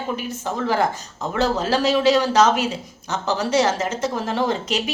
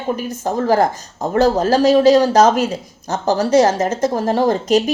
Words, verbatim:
கூட்டிகிட்டு சவுல் வரா. அவ்வளோ வல்லமையுடையவன் தாவீது. அப்போ வந்து அந்த இடத்துக்கு வந்தோன்னா ஒரு கெபி